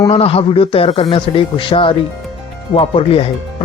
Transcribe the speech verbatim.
तरुणांना हा व्हिडिओ तयार करण्यासाठी एक हुशारी वापरली आहे।